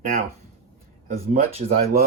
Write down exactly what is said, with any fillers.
Now, as much as I love